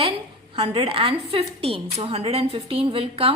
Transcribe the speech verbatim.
Then one hundred fifteen. So one hundred fifteen will come